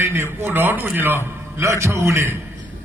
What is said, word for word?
你我老多你了，来吃五年。